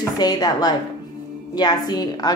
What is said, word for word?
to say that, like, yeah, see,